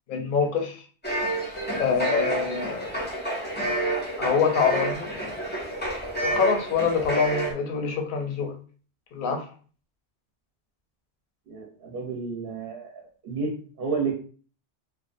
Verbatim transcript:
من موقف آه هو تعرض وخلاص، وانا اللي طلعه. لقيته بيقول لي شكرا لذوقك، قلت له العفو. يعني الراجل آه، جه هو اللي